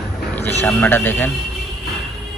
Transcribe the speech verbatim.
এই যে সামনেটা দেখেন,